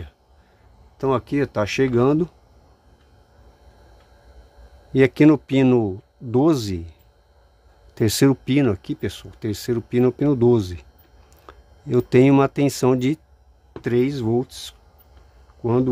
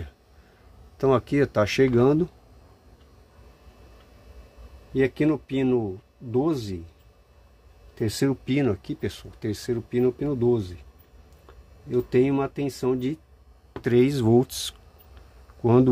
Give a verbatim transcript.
Então aqui está chegando. E aqui no pino doze, terceiro pino aqui, pessoal, terceiro pino, pino doze, eu tenho uma tensão de três volts quando